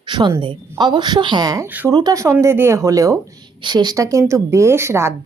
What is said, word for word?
সন্ধে। অবশ্য হ্যাঁ, শুরুটা সন্ধে দিয়ে হলেও শেষটা কিন্তু বেশ রাত